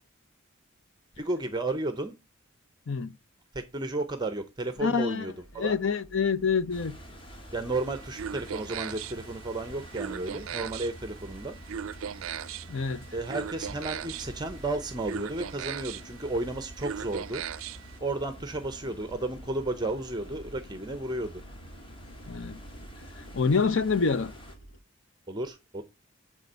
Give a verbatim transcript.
Figo gibi arıyordun. Hı. Teknoloji o kadar yok. Telefonla Ha, oynuyordum evet, falan. evet, evet, evet, evet. Yani normal tuşlu telefon, o zaman cep telefonu falan yok yani böyle. Normal ev telefonunda. Evet. E, herkes hemen ilk seçen Dhalsim'i alıyordu ve kazanıyordu. Çünkü oynaması çok zordu. Oradan tuşa basıyordu. Adamın kolu bacağı uzuyordu. Rakibine vuruyordu. Evet. Oynayalım seninle bir ara. Olur. O